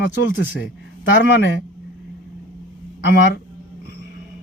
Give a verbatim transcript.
চলতেছে, তার মানে আমার